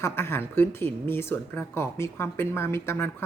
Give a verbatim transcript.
ทำอาหารพื้นถิ่นมีส่วนประกอบมีความเป็นมามีตำนานความ